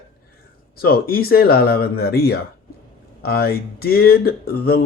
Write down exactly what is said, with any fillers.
So, hice la lavandería. I did the